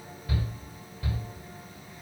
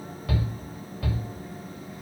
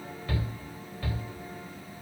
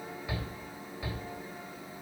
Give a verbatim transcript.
(no speech)